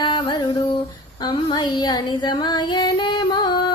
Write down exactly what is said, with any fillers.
వరుడు అమ్మయ్య నిజమాయనేమో